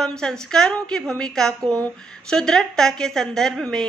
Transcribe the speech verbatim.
हम संस्कारों की भूमिका को सुदृढ़ता के संदर्भ में